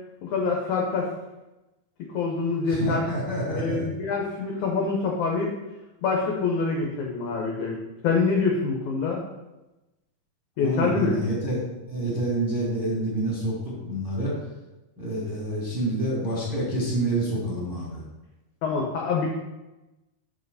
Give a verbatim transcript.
bu kadar sarkastik olduğumuz yeter. ee, biraz şimdi kafamı toparlayıp başka konulara geçelim abi de. Sen ne diyorsun bu konuda? Yeter mi? Yeter, yeterince de dibine soktuk bunları. Ee, şimdi de başka kesimleri sokalım abi. Tamam abi.